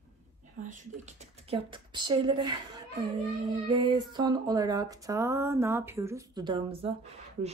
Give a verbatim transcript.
Hemen şurada iki tık tık yaptık bir şeylere. Ee, ve son olarak da ne yapıyoruz? Dudağımıza ruj